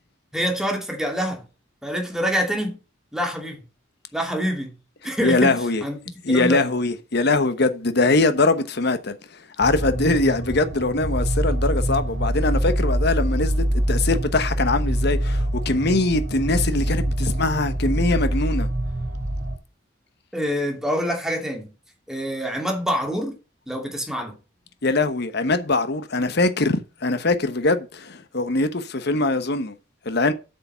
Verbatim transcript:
هي اتشهرت فرجع لها، فقالت له راجع تاني. لا حبيبي، لا حبيبي. يا لهوي، عنديش يا الكلام ده. لهوي، يا لهوي بجد، ده هي ضربت في مقتل. عارف قد ايه يعني بجد الاغنيه مؤثره لدرجه صعبه. وبعدين انا فاكر بعدها لما نزلت التاثير بتاعها كان عامل ازاي، وكميه الناس اللي كانت بتسمعها كميه مجنونه. أه بقول لك حاجه تاني. أه عماد بعرور، لو بتسمع له. يا لهوي، عماد بعرور، انا فاكر انا فاكر بجد اغنيته في فيلم ايظنه العين.